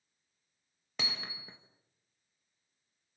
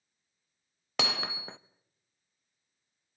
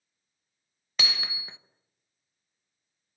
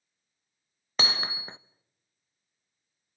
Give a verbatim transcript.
(no speech)